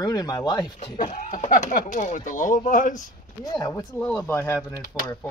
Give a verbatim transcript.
ruining my life, dude. What, with the lullabies? Yeah, what's the lullaby happening for? for